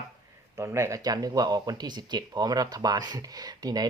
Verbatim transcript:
ตอนแรกอาจารย์นึกว่าออกวันที่สิบเจ็ดพร้อมรัฐบาลที่ไหน